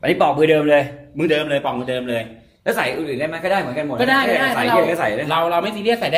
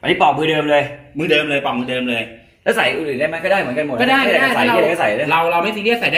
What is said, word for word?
อันนี้ปอกมือเดิมเลยมือเดิมเลยปอกมือเดิมเลยแล้วใส่อื่นได้ไหมก็ได้เหมือนกันหมดก็ได้ใส่เยอะก็ใส่เราเราไม่ซีเรียสใส่